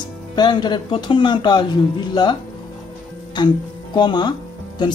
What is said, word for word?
প্যারামিটারের প্রথম নামটা আসবে বিল্লাহ and comma then